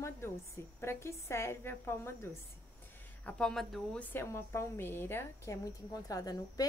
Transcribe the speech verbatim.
Palma doce. Para que serve a palma doce? A palma doce é uma palmeira que é muito encontrada no